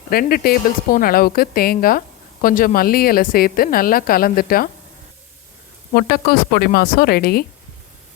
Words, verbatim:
ரெண்டு table spoon அளவுக்கு தேங்காய், கொஞ்சம் மல்லி இலை சேர்த்து நல்லா கலந்துட்டா முட்டைக்கோஸ் பொடி மாசம் ரெடி.